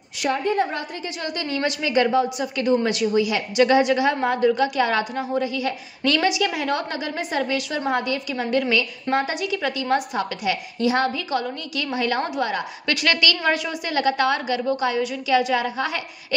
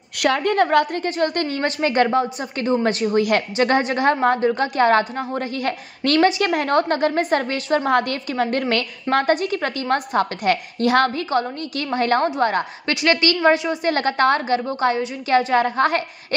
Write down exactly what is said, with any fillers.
शारदीय नवरात्रि के चलते नीमच में गरबा उत्सव की धूम मची हुई है। जगह जगह मां दुर्गा की आराधना हो रही है। नीमच के महनौत नगर में सर्वेश्वर महादेव के मंदिर में माताजी की प्रतिमा स्थापित है। यहां भी कॉलोनी की महिलाओं द्वारा पिछले तीन वर्षों से लगातार गरबों का आयोजन किया जा रहा है।